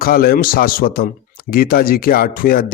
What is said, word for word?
दुखालयम शाश्वतम, गीता जी के आठवें अध्याय